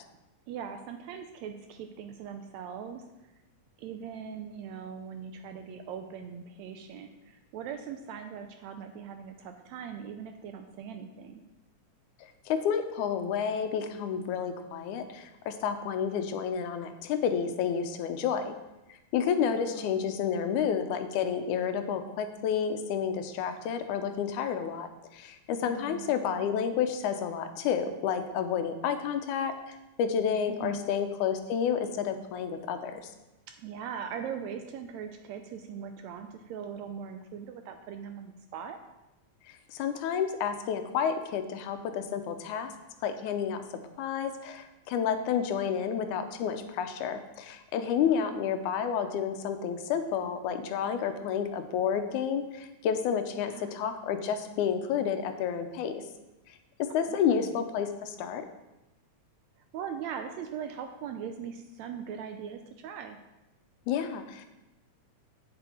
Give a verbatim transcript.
Yeah, sometimes kids keep things to themselves, even, you know, when you try to be open and patient. What are some signs that a child might be having a tough time, even if they don't say anything? Kids might pull away, become really quiet, or stop wanting to join in on activities they used to enjoy. You could notice changes in their mood, like getting irritable quickly, seeming distracted, or looking tired a lot. And sometimes their body language says a lot too, like avoiding eye contact, fidgeting, or staying close to you instead of playing with others. Yeah, are there ways to encourage kids who seem withdrawn to feel a little more included without putting them on the spot? Sometimes asking a quiet kid to help with a simple task, like handing out supplies, can let them join in without too much pressure. And hanging out nearby while doing something simple, like drawing or playing a board game, gives them a chance to talk or just be included at their own pace. Is this a useful place to start? Well, yeah, this is really helpful and gives me some good ideas to try. Yeah,